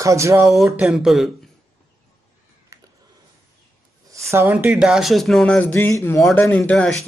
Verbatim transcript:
Khajuraho Temple. seventy dash is known as the Modern International